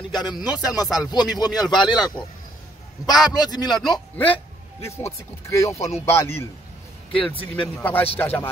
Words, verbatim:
même non seulement ça, le vomi, vomi, elle va aller là encore. Pas applaudir Milan, non, mais ils font un petit coup de crayon pour nous balayer. Qu'elle dit lui-même, il ne peut pas acheter à jamais.